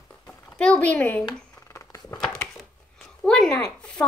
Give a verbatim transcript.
Philby Moon. One night,